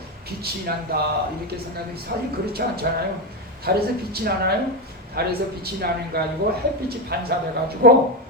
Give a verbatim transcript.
빛이 난다 이렇게 생각하면 사실 그렇지 않잖아요. 달에서 빛이 나나요? 달에서 빛이 나는 거 아니고 햇빛이 반사돼가지고